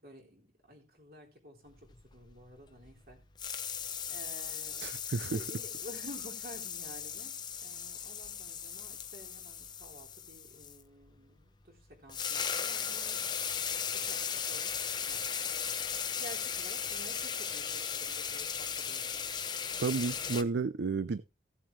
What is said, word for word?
Böyle ay kıllı erkek olsam çok üzülürüm bu arada da neyse. Ee, bakardım yani de. Ee, ondan sonra işte hemen kahvaltı bir e, duş sekansı. Gerçekten bunları çok çok Ben büyük ihtimalle e, bir